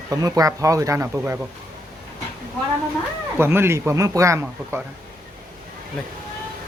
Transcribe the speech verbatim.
ปมือปลาพอคือท่านอ่ะปลาปลาพอแล้วมาปลามือหลีปลามือปลาหมอประกอบนะเลย